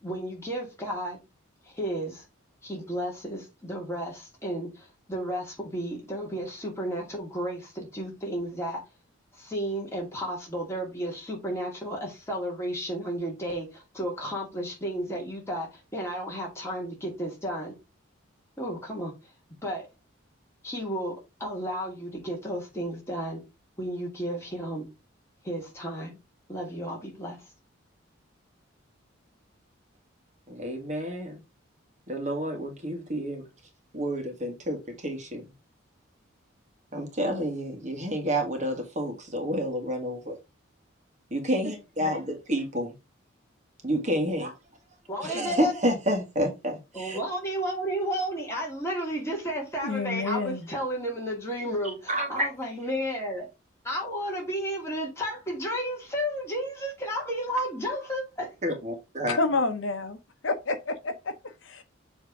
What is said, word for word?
when you give God his, he blesses the rest, and the rest will be, there will be a supernatural grace to do things that seem impossible. There will be a supernatural acceleration on your day to accomplish things that you thought, man, I don't have time to get this done. Oh, come on. But he will allow you to get those things done when you give him his time. Love you all. Be blessed. Amen. The Lord will give thee a word of interpretation. I'm telling you, you hang out with other folks, the oil will run over. You can't hang out with people. You can't hang. Won't he, won't he, won't he? I literally just said Saturday, yeah. I was telling them in the dream room, I was like, man, I want to be able to interpret dreams too. Jesus, can I be like Joseph? Come on now.